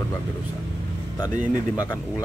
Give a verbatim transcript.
berbagai dosa. Tadi ini dimakan ular.